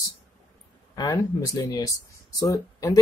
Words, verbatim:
and miscellaneous. So in the